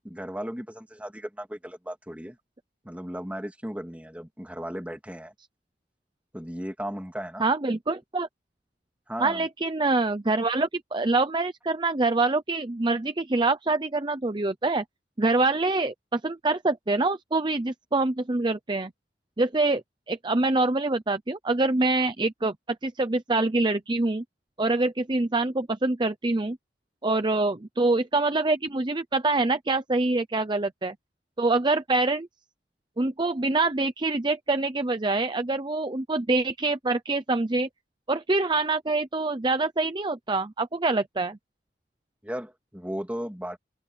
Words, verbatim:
घर वालों की पसंद से शादी करना कोई गलत बात थोड़ी है। मतलब लव मैरिज क्यों करनी है जब घर वाले बैठे हैं, तो ये काम उनका है ना। हाँ बिल्कुल। हाँ हाँ। लेकिन अ, घर वालों की लव मैरिज करना घर वालों की मर्जी के खिलाफ शादी करना थोड़ी होता है। घर वाले पसंद कर सकते हैं ना उसको भी जिसको हम पसंद करते हैं। जैसे एक अब मैं नॉर्मली बताती हूँ, अगर मैं एक पच्चीस छब्बीस साल की लड़की हूँ और अगर किसी इंसान को पसंद करती हूँ, और अ, तो इसका मतलब है कि मुझे भी पता है ना क्या सही है क्या गलत है। तो अगर पेरेंट्स उनको बिना देखे रिजेक्ट करने के बजाय अगर वो उनको देखे परखे समझे और फिर हाँ ना कहे तो ज्यादा सही नहीं होता? आपको क्या लगता है? यार वो तो बात